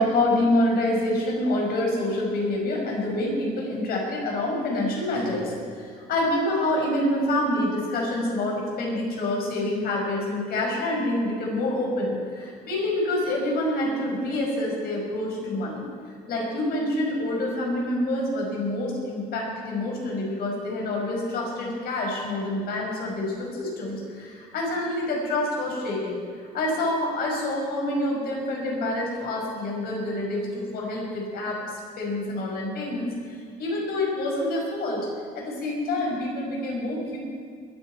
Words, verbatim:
About demonetization altered social behavior and the way people interacted around financial matters. I remember how even in my family, discussions about expenditure, saving habits, and cash handling became more open, mainly because everyone had to reassess their approach to money. Like you mentioned, older family members were the most impacted emotionally because they had always trusted cash more than banks or digital systems, and suddenly that trust was shaken. I saw I saw how many of them felt embarrassed to ask younger relatives to for help with apps, pins, and online payments, even though it wasn't their fault. At the same time, people became more